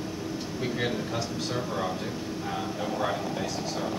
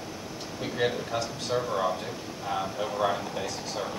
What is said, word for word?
We created a custom server object um, overriding the basic server.